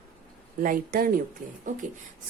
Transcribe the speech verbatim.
lighter nuclei. Okay,